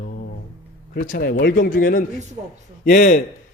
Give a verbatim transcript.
그렇잖아요. 월경 중에는 일 수가 없어. 예.